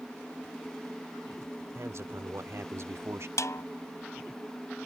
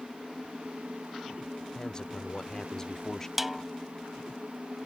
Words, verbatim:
Depends upon what happens before she...